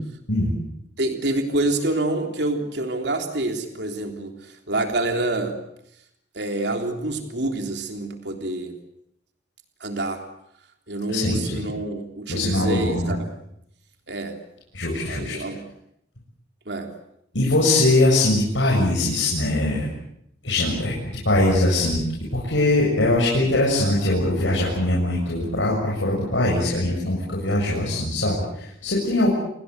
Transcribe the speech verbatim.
Uhum. Tem, teve coisas que eu não que eu, que eu não gastei, assim, por exemplo, lá a galera é, aluga uns bugs assim para poder andar. Eu não, Sim, eu sim. não utilizei, sabe? É, Justo, justo. é. E você, assim, de países, né? Jean, é, De países, assim, porque eu acho que é interessante eu, eu viajar com minha mãe e tudo pra, pra fora do país, que a gente nunca viajou assim, sabe? Você tem algum